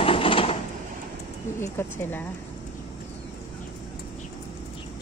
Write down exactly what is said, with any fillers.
Iikot sila.